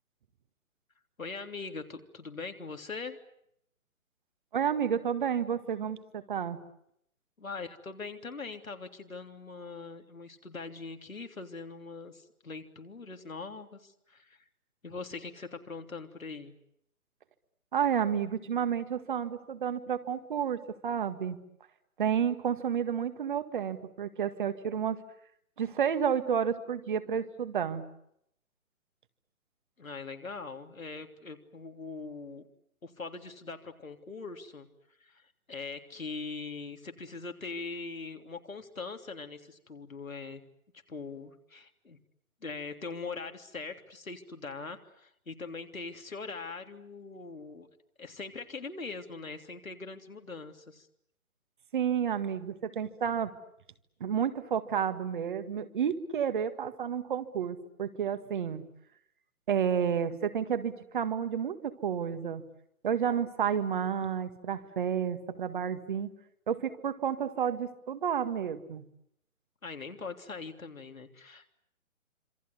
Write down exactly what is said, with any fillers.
Oi, amiga, tu- tudo bem com você? Oi, amiga, eu tô bem. E você, como que você tá? Uai, eu tô bem também. Tava aqui dando uma, uma estudadinha aqui, fazendo umas leituras novas. E você, o que que você tá aprontando por aí? Ai, amiga, ultimamente eu só ando estudando para concurso, sabe? Tem consumido muito meu tempo, porque assim, eu tiro umas de seis a oito horas por dia para estudar. Ai, legal. É, eu- o, o foda de estudar para concurso é que você precisa ter uma constância, né, nesse estudo. É, tipo, é, ter um horário certo para você estudar e também ter esse horário é sempre aquele mesmo, né? Sem ter grandes mudanças. Sim, amigo, você tem que estar muito focado mesmo e querer passar num concurso, porque assim, é, você tem que abdicar a mão de muita coisa. Eu já não saio mais para festa, para barzinho. Eu fico por conta só de estudar mesmo. Aí nem pode sair também, né?